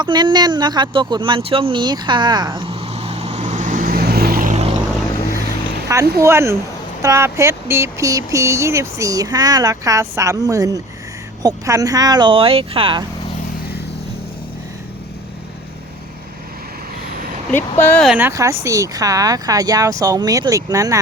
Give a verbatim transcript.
แน่นๆนะคะตัวขุนมันช่วงนี้ค่ะฐานพวนตราเพชร ดี พี พี ยี่สิบสี่ ห้าราคา สามหมื่นหกพันห้าร้อย ค่ะลิปเปอร์นะคะสี่ขาขายาวสองเมตรเหล็กหนา